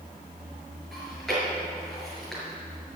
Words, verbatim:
(no speech)